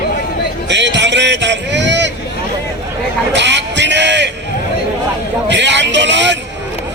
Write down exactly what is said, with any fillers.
ए थांब रे थांब ताकदीने हे आंदोलन